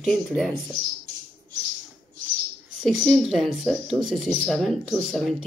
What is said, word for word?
fifteenth answer. sixteenth answer two sixty-seven, two seventy.